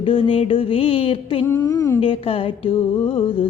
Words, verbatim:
നെടുനെടുവീർപ്പിൻ്റെ കാറ്റൂതു